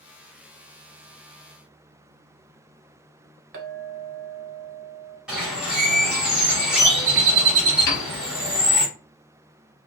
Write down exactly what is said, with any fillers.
(no speech)